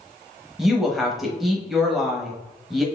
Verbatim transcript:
You will have to eat your lie.